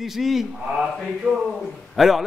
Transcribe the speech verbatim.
Ici. Ah, alors là.